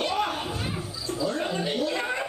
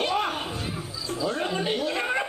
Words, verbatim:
Orang meninggal